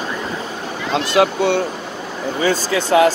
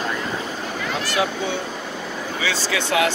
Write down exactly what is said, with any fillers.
हम सबको रिस्क के साथ